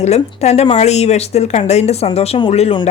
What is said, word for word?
ും തൻ്റെ മകൾ ഈ വേഷത്തിൽ കണ്ടതിൻ്റെ സന്തോഷം ഉള്ളിലുണ്ട്.